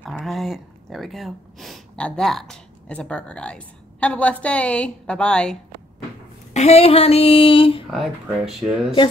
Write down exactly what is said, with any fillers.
All right, there we go. Now that is a burger, guys. Have a blessed day. Bye-bye. Hey, honey. Hi, precious. Guess